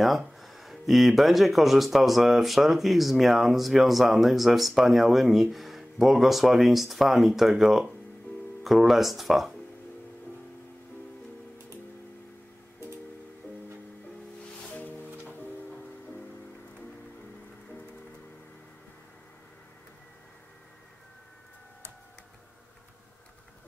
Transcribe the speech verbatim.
i będzie korzystał ze wszelkich zmian związanych ze wspaniałymi błogosławieństwami tego królestwa.